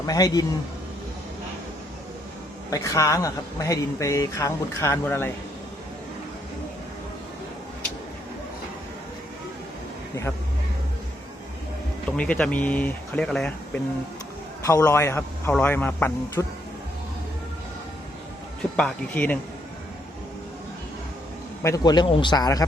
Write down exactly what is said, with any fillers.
ไม่ให้ดินไปค้างอะครับไม่ให้ดินไปค้างบนคานบนอะไรนี่ครับตรงนี้ก็จะมีเขาเรียกอะไรนะเป็นเพาลอยครับเพาลอยมาปั่นชุดชุดปากอีกทีหนึ่งไม่ต้องกลัวเรื่ององศานะครับ